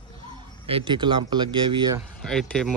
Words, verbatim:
ਇੱਥੇ ਕਲੰਪ ਲੱਗਿਆ ਵੀ ਆ ਇੱਥੇ